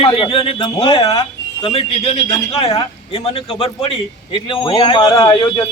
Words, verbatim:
ટીડીઓને ધમકાયા તમે ટીડીઓને ધમકાયા એ મને ખબર પડી એટલે હું મારા આયોજન